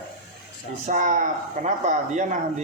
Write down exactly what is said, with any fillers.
Isa, kenapa dia nahan